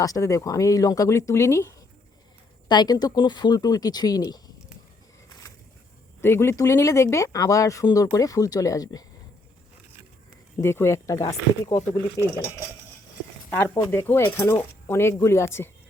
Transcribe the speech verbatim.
লাস্টটাতে দেখো আমি এই লঙ্কাগুলি তুলে নিই, তাই কিন্তু কোনো ফুল টুল কিছুই নেই। তো এগুলি তুলে নিলে দেখবে আবার সুন্দর করে ফুল চলে আসবে। দেখো একটা গাছ থেকে কতগুলি পেয়ে গেলাম। তারপর দেখো এখানেও অনেকগুলি আছে।